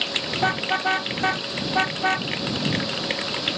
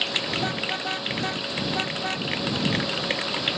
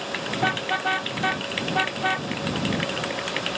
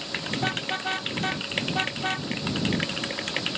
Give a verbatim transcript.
(no speech)